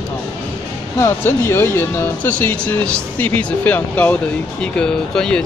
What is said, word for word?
好，那整体而言呢，这是一支 C P 值非常高的一一个专业